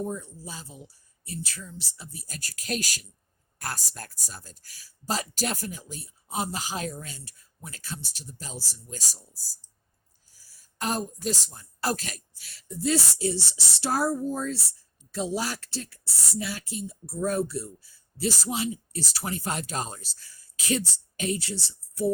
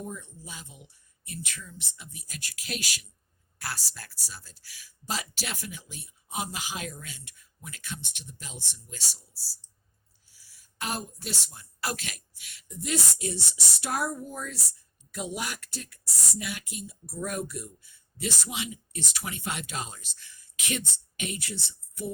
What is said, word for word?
lower level in terms of the education aspects of it, but definitely on the higher end when it comes to the bells and whistles. Oh, this one. Okay, this is Star Wars Galactic Snacking Grogu. This one is twenty-five dollars. Kids ages four